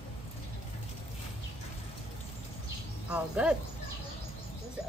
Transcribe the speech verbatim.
All good.